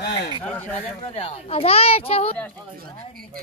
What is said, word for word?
आधार